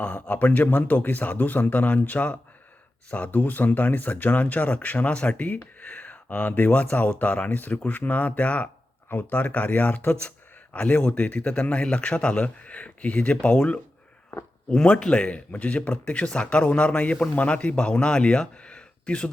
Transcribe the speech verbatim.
अ, आपण जे म्हणतो की साधू संतांच्या साधू संत आणि सज्जनांच्या रक्षणासाठी अ, देवाचा अवतार आणि श्रीकृष्ण त्या अवतार कार्यार्थच आले होते. तिथं त्यांना हे लक्षात आलं की हे जे पाऊल उमटलंय म्हणजे जे प्रत्यक्ष साकार होणार नाहीये, पण मनात ही भावना आली आहे, ती सुद्धा